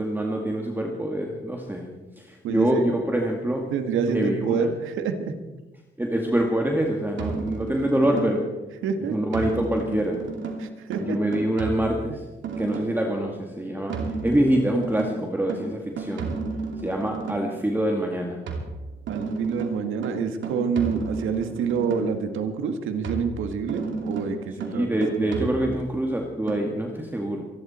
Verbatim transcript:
el man no tiene un superpoder, no sé. Yo, yo por ejemplo, tendría superpoder. El, el superpoder es ese, o sea, no, no tener dolor, pero es un humanito cualquiera. Yo me vi una el martes, que no sé si la conoces, se llama, es viejita, es un clásico, pero de ciencia ficción. Se llama Al filo del mañana. Al filo del mañana, ¿es con, así al estilo las de Tom Cruise, que es Misión Imposible? ¿O de qué se trata? Sí, de, de hecho creo que Tom Cruise actúa ahí, no estoy seguro.